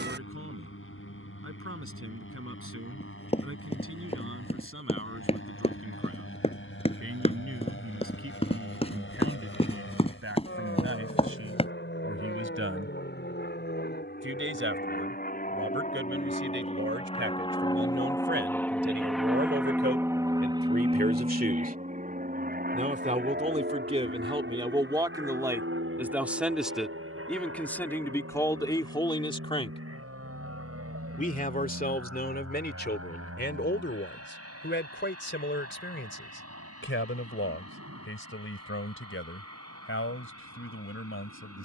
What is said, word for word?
car to call me. I promised him to come up soon, but I continued on for some hours with the drunken crowd. Banyan knew he must keep the impounded man back from the knife sheath, or he was done. A few days afterward, Robert Goodman received a large package from an unknown friend containing a warm overcoat and three pairs of shoes. Now if thou wilt only forgive and help me, I will walk in the light as thou sendest it, even consenting to be called a holiness crank. We have ourselves known of many children and older ones who had quite similar experiences. Cabin of logs, hastily thrown together, housed through the winter months of the